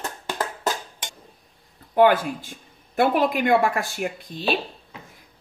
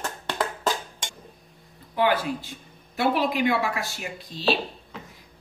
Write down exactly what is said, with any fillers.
Ó, gente, então coloquei meu abacaxi aqui.